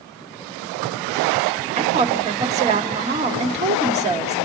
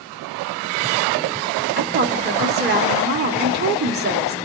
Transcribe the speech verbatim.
Ecco, potrebbe essere anche no, non tutti i sensi.